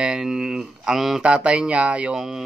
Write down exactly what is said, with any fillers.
And ang tatay niya, yung